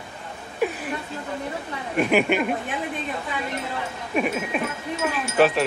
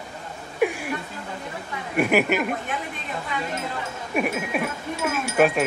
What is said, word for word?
कस्तो